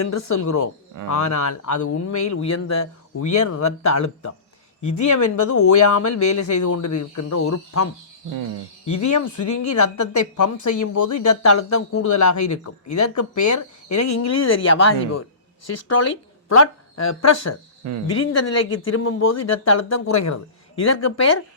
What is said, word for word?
என்று சொல்கிறோம். ஆனால் அது உண்மையில் உயர்ந்த உயர் இரத்த அழுத்தம். இதயம் என்பது ஓயாமல் வேலை செய்து கொண்டிருக்கின்ற ஒரு பம்ப். இதயம் சுருங்கி ரத்தத்தை பம்ப் செய்யும் போது இரத்த அழுத்தம் கூடுதலாக இருக்கும். இதற்கு பேர் எனக்கு இங்கிலீஷ் தெரியா வாசிப்போம் சிஸ்டோலிக் பிளட் பிரஷர். விரிந்த நிலைக்கு திரும்பும் போது இரத்த அழுத்தம் குறைகிறது. இதற்கு பேர்